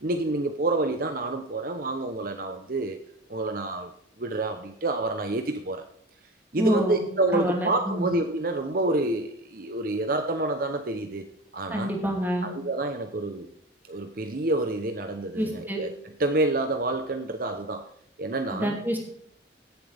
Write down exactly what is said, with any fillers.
இன்னைக்கு நீங்க போற வழி தான் நானும் போறேன். வாங்க உங்கள நான் வந்து உங்கள நான் விடுறேன் அப்டின்ட்டு அவர நான் ஏத்திட்டு போறேன். ஓ! இது வந்து இத உங்களுக்கு பரவால்ல. ம். பார்க்கும்போது எப்டின்னா, ரொம்ப ஒரு ஒரு எதார்த்தமானதான தெரியுது. ஆனா, கண்டிப்பாங்க. அங்க தான் எனக்கு ஒரு ஒரு பெரிய ஒரு இதே நடந்ததுங்க. ட்விஸ்ட்டு. திட்டமே இல்லாத வாழ்க்கைன்றது அதுதான். என்னன்னா, அதான் ட்விஸ்ட்.